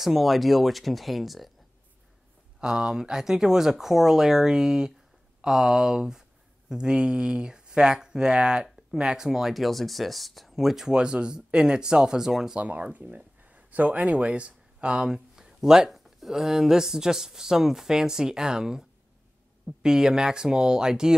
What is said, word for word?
maximal ideal which contains it. Um, I think it was a corollary of the fact that maximal ideals exist, which was in itself a Zorn's lemma argument. So anyways, um, let, and this is just some fancy M, be a maximal ideal